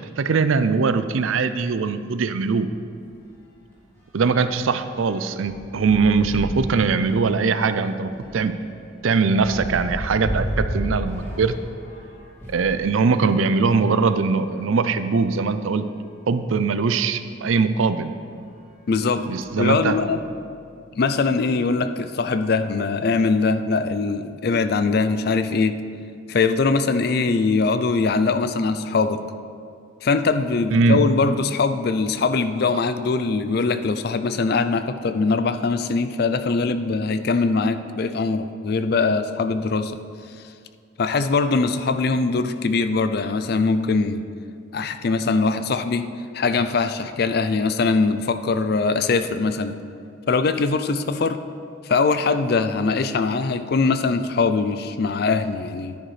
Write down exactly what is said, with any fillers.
فاكر هنا ان هو روتين عادي هو المفروض يعملوه، وده ما كانش صح خالص. هم مش المفروض كانوا يعملوه ولا اي حاجه، انت المفروض تعمل تعمل لنفسك يعني حاجه اتاكدت منها لما كبرت آه ان هم كانوا بيعملوها مجرد انه ان هم بيحبوك زي ما انت قلت، حب ملوش اي مقابل. بالظبط. زي ما انت مثلا ايه يقول لك صاحب ده، ما اعمل ده، لا ال- ابعد عن ده، مش عارف ايه. فيفضلوا مثلا ايه يقعدوا يعلقوا مثلا على صحابك، فانت ب- بتكون امم برضه صحاب. الصحاب اللي بيبداوا معاك دول اللي بيقول لك لو صاحب مثلا قاعد معاك اكتر من اربع خمس سنين، فده في الغالب هيكمل معاك بقية عمرك، غير بقى اصحاب الدراسة. فحاسس برضه ان الصحاب ليهم دور كبير برضه. يعني مثلا ممكن احكي مثلا لواحد صاحبي حاجه ما ينفعش احكيها لاهلي، مثلا بفكر اسافر مثلا، فلو جات لي فرصه سفر، فاول حد هناقشها معاه هيكون مثلا صحابي، مش مع اهلي يعني.